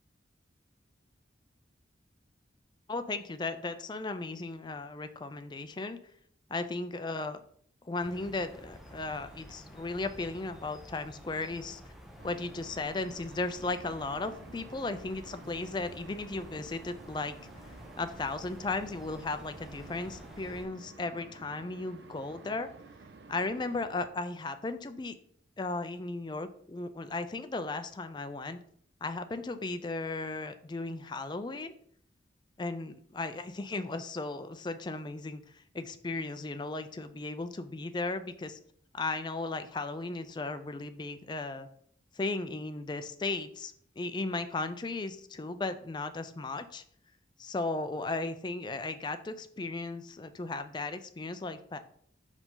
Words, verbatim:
Oh, thank you. That that's an amazing uh, recommendation. I think uh, one thing that uh, it's really appealing about Times Square is what you just said. And since there's like a lot of people, I think it's a place that even if you visit it like a thousand times, you will have like a different experience every time you go there. I remember uh, I happened to be uh, in New York. w- I think the last time I went, I happened to be there during Halloween, and I, I think it was so such an amazing experience, you know, like to be able to be there because I know like Halloween is a really big uh, thing in the States. I- In my country is too, but not as much. So I think I I got to experience uh, to have that experience like that